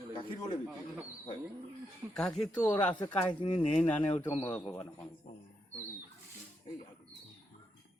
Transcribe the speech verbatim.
গাখীৰ তো ওরা আছে কাহিনী নেই না নেই ওটা আমরা বাবা না